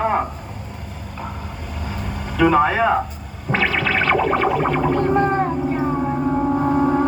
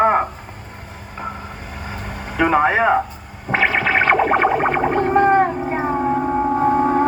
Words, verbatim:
อยู่ไหนอ่ะ